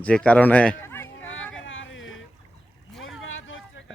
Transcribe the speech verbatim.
যে কারণে